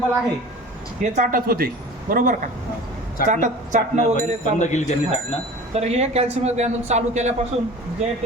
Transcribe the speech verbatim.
आहे हे चाटत होते बरोबर का, चाटत चाटणं वगैरे बंद केली त्यांनी चाटणं. तर हे कॅल्शियम चालू केल्यापासून जे